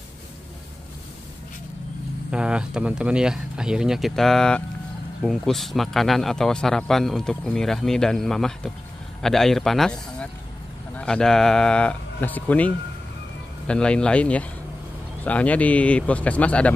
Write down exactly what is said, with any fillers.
Nah teman-teman ya, akhirnya kita bungkus makanan atau sarapan untuk Umi Rahmi dan Mamah tuh. Ada air panas, air hangat, panas. Ada nasi kuning dan lain-lain ya. Soalnya di puskesmas ada